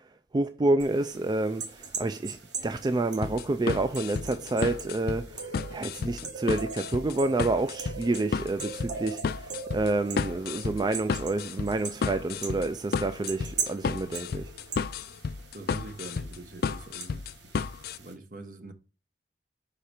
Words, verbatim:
Hochburgen ist. Ähm, aber ich, ich dachte immer, Marokko wäre auch in letzter Zeit äh, ja, jetzt nicht zu der Diktatur geworden, aber auch schwierig äh, bezüglich ähm, so Meinungs- Meinungsfreiheit und so. Oder ist das da völlig alles unbedenklich? Das weiß ich gar nicht, wie das hier ist. Weil ich weiß es nicht.